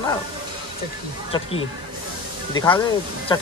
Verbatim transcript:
ना चटकी चटकी दिखा दे।